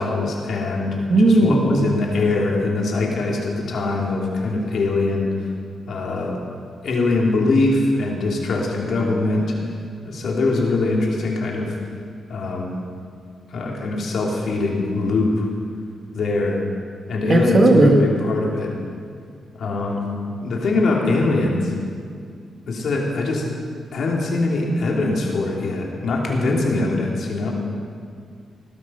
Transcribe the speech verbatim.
and just what was in the air in the zeitgeist at the time of kind of alien uh, alien belief and distrust in government. So there was a really interesting kind of um, uh, kind of self-feeding loop there, and aliens were a big part of it. Um, the thing about aliens is that I just haven't seen any evidence for it yet. Not convincing evidence, you know?